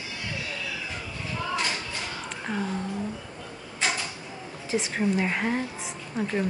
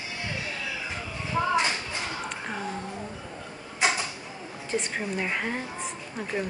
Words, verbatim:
Um, just groom their heads. I'll groom